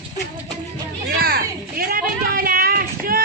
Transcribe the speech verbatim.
Tira, tira, Benjola.